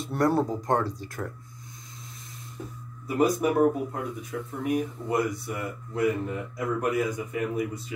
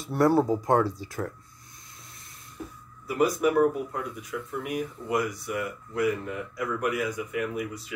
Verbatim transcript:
Memorable part of the trip? The most memorable part of the trip for me was uh, when uh, everybody as a family was just